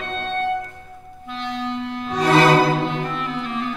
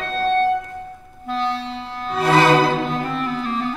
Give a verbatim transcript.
(no speech)